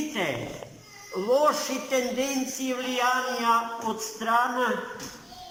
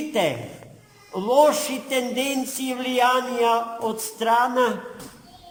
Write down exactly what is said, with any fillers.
ложі тенденції влияння від стран